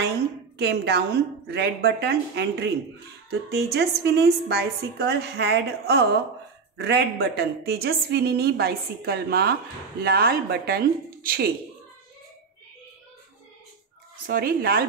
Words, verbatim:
came down, red button and green. तो तेजस्विनी's bicycle had a red button. तेजस्विनीની બાઇસિકલમાં Lal button છે. Sorry લાલ